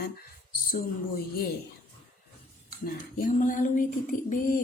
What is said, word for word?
Sumbu Y. Nah, yang melalui titik B